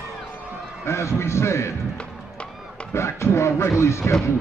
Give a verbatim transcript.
As we said, back to our regularly scheduled